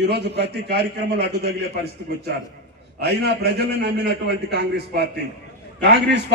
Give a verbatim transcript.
ఈ రోజు ప్రతి కార్యక్రమంలో అడ్డు తగిలే పరిస్థితికి వచ్చారు. అయినా ప్రజల్ని నమ్మినటువంటి కాంగ్రెస్ పార్టీ కాంగ్రెస్